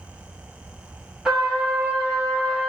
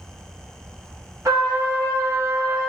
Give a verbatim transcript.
(no speech)